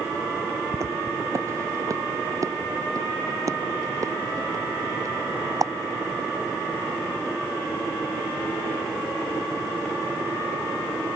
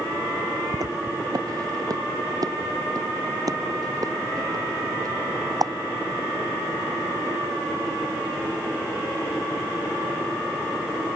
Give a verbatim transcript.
(no speech)